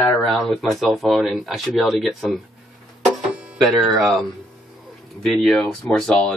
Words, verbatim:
around with my cell phone, and I should be able to get some better um, video, more solid.